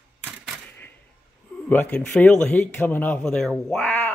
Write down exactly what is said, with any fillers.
Ooh, I can feel the heat coming off of there. Wow.